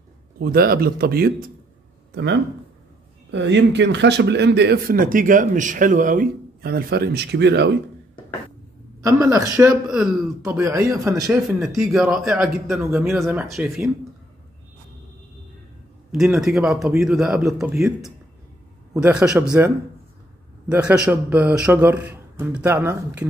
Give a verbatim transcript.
وده قبل التبييض. تمام. يمكن خشب الام دي اف النتيجة مش حلوة قوي، يعني الفرق مش كبير قوي. اما الاخشاب الطبيعية فانا شايف النتيجة رائعة جدا وجميلة زي ما احنا شايفين. دي النتيجة بعد التبييض وده قبل التبييض. وده خشب زان، ده خشب شجر من بتاعنا يمكن